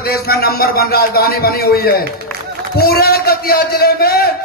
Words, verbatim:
देश में number one राजधानी बनी हुई है। पूरे दतिया जिले में